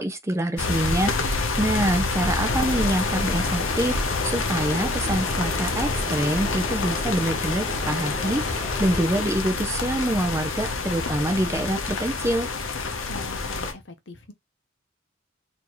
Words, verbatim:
istilah resminya. Nah, cara apa nih yang paling efektif supaya pesan cuaca ekstrem itu bisa benar-benar dipahami dan juga diikuti semua warga, terutama di daerah terpencil? Efektifnya